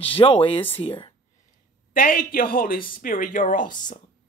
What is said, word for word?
Joy is here. Thank you, Holy Spirit. You're awesome.